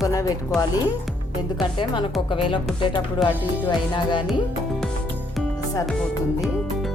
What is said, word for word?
కొన పెట్టుకోవాలి. ఎందుకంటే మనకు ఒకవేళ కుట్టేటప్పుడు అటు ఇటు అయినా కానీ సరిపోతుంది.